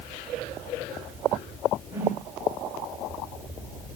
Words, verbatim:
(no speech)